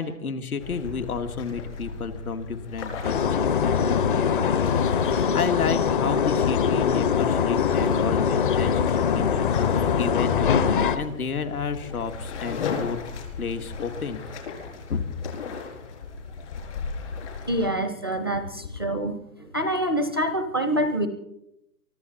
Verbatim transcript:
And in cities, we also meet people from different cultures and backgrounds. I like how the city neighbors reflect always has convenience, even at night, and there are shops and food place open. Yes, uh, that's true. And I understand your point, but we